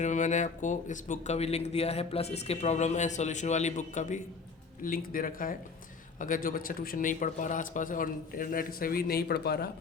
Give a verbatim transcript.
मैंने आपको इस बुक का भी लिंक दिया है, प्लस इसके प्रॉब्लम एंड सॉल्यूशन वाली बुक का भी लिंक दे रखा है। अगर जो बच्चा ट्यूशन नहीं पढ़ पा रहा आसपास और इंटरनेट से भी नहीं पढ़ पा रहा